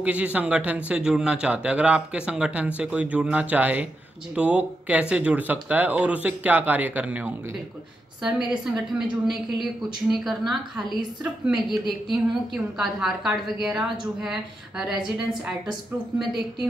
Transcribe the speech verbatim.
किसी संगठन से जुड़ना चाहते हैं, अगर आपके संगठन से कोई जुड़ना चाहे तो वो कैसे जुड़ सकता है और उसे क्या कार्य करने होंगे? बिल्कुल सर, मेरे संगठन में जुड़ने के लिए कुछ नहीं करना, खाली सिर्फ मैं ये देखती हूँ कि उनका आधार कार्ड वगैरह जो है रेजिडेंस एड्रेस प्रूफ में देखती हूँ।